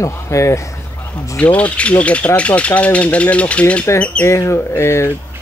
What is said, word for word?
Eh, yo lo que trato acá de venderle a los clientes es eh,